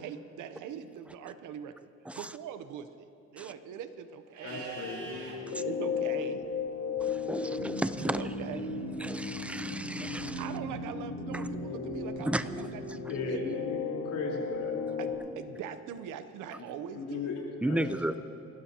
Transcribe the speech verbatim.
hate that hated the, the R. Kelly record before all the bullshit. They're like, man, that's just okay. It's okay. It's okay. I don't like I love the people look at me like I like I got stupid. Crazy. That's the reaction I always get. You niggas are